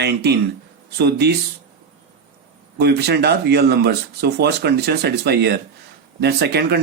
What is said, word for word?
nineteen. So these coefficient are real numbers. So first condition satisfy here. Then second condition